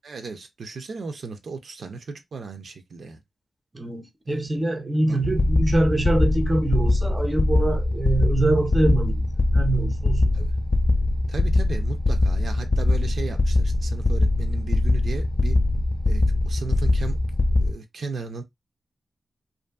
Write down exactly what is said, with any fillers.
Evet, evet. Düşünsene o sınıfta otuz tane çocuk var aynı şekilde yani. Evet. Hepsiyle iyi kötü üçer beşer dakika bile olsa ayırıp ona e, özel vakit ayırmalıyız. Her ne olursa olsun. Tabii. Tabii tabii, mutlaka. Ya hatta böyle şey yapmışlar işte, sınıf öğretmeninin bir günü diye bir e, o sınıfın kem, e, kenarının